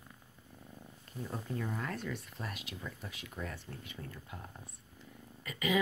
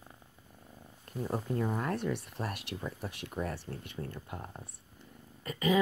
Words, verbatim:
Can you open your eyes, or is the flash too bright? Look, she grabs me between her paws.